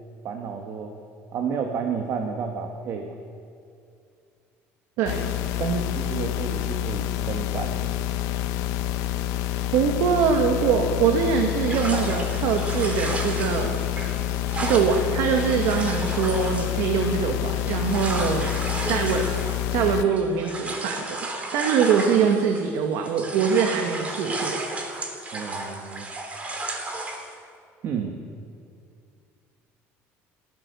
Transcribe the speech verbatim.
烦恼说啊，没有白米饭没办法配嘛。对。但是其实有时候也是可以分散。不过如果我之前是用那个特制的这个这个碗，它就是专门说你可以用这个碗，然后在微在微波炉里面煮饭的。但是如果是用自己的碗，我我是还没试过。嗯。